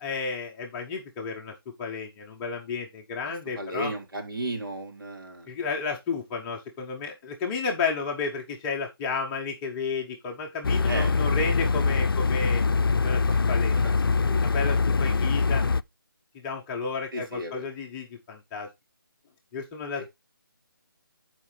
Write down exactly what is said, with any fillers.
Eh, è magnifico avere una stufa a legna in un bell'ambiente, Una grande stufa a legna, però un camino, un il la la stufa, no, secondo me il camino è bello vabbè perché c'hai la fiamma lì che vedi co ma il camino non rende come come come la stufa a legna. Una bella stufa in ghisa ti dà un calore che Sì, è sì, è qualcosa vero. di di di fantastico. Io sono Sì. andat